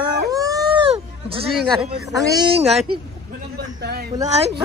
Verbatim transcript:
Ang ingay. Walang bantay. Wala ay.